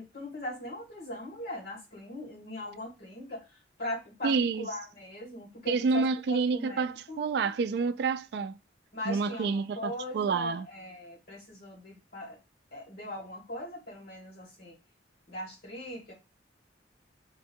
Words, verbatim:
tu não fizesse nenhum outro exame, mulher, nas clínicas, em alguma clínica, pra, particular fiz. mesmo? Porque fiz numa clínica particular, fiz um ultrassom Mas numa clínica coisa, particular. É, precisou de... Deu alguma coisa, pelo menos assim, gastrite?